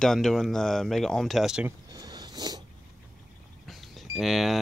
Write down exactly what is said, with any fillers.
done doing the Mega Ohm testing. And